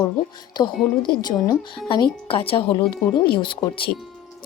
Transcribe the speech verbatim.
করব। তো হলুদের জন্য আমি কাঁচা হলুদ গুঁড়ো ইউজ করছি।